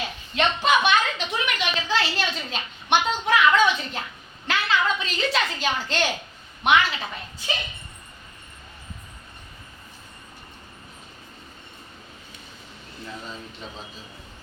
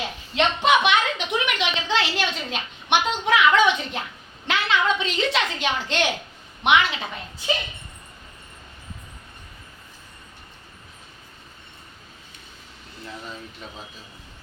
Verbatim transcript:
எப்பா பாரு இந்த துணிமணி துவைக்கிறதுக்கு தான் என்னைய வச்சிருக்கியா, மற்றதுக்கு பூரா அவளை வச்சிருக்கியா. நான் என்ன அவளை பெரிய இருச்சா வச்சிருக்கியா அவனுக்கு? மானங்கட்ட பையன். சி வீட்டில் பார்த்து